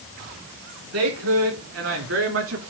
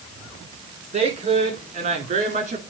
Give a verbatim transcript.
They could, and I'm very much a